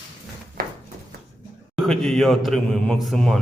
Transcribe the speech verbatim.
На виході я отримую максимально